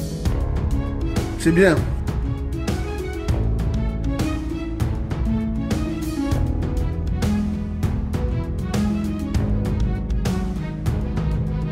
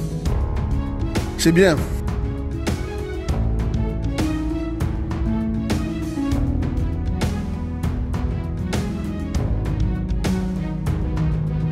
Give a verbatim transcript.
C'est bien.